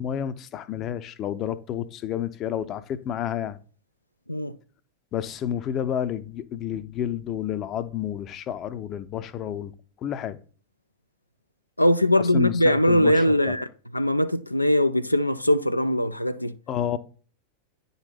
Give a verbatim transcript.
المية ما تستحملهاش لو ضربت غطس جامد فيها، لو اتعافيت معاها يعني. مم. بس مفيدة بقى للج- للجلد وللعظم وللشعر وللبشرة ولكل حاجة. او في برضه تحسن من هناك صحة بيعملوا اللي هي البشرة بتاعتك. الحمامات الطينيه وبيدفنوا نفسهم في الرمله والحاجات دي. اه